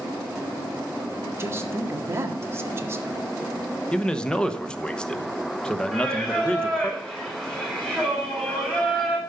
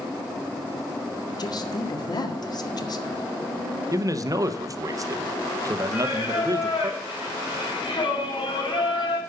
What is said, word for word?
Just think of that, said Jessica. Even his nose was wasted, so that nothing but a ridge of